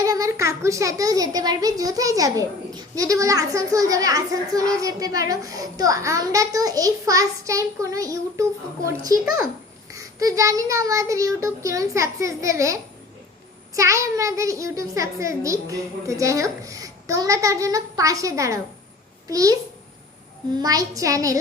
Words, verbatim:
আমার কাকুর সাথেও যেতে পারবে, কোথায় যাবে যদি বলো আসানসোল যাবে আসানসোলও যেতে পারো। তো আমরা তো এই ফার্স্ট টাইম কোনো ইউটিউব করছি, তো তো জানি না আমাদের ইউটিউব কিরকম সাকসেস দেবে, চাই আমাদের ইউটিউব সাকসেস দিক। তো যাই হোক, তোমরা তার জন্য পাশে দাঁড়াও প্লিজ। My channel